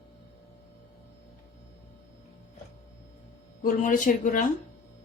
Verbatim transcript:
গোলমরিচের গুঁড়া,